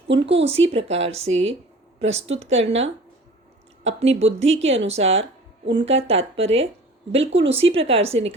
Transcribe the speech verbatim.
उनको उसी प्रकार से प्रस्तुत करना, अपनी बुद्धि के अनुसार उनका तात्पर्य बिल्कुल उसी प्रकार से निकाल